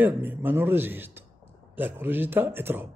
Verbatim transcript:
Ma non resisto, la curiosità è troppo.